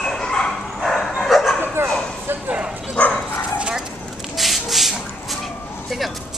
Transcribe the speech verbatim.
Good girl. Good girl. Good girl. Mark. Take it.